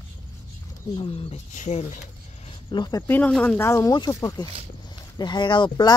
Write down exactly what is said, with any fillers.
Hombre, chele. Los pepinos no han dado mucho porque les ha llegado plaga.